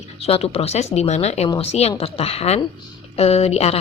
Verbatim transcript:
suatu proses di mana emosi yang tertahan e, diarahkan